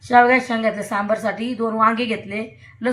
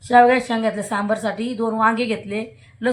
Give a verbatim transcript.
शेवग्याच्या शेंगातल्या सांबारसाठी दोन वांगे घेतले,